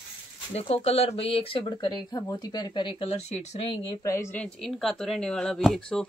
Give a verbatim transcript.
देखो कलर भाई एक से बढ़कर एक है, बहुत ही प्यारे प्यारे कलर शीट्स रहेंगे। प्राइस रेंज इनका तो रहने वाला भाई एक सौ